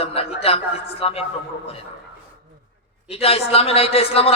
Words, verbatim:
না, এটা ইসলামে গ্রহণ করে না, এটা ইসলামে না, এটা ইসলামের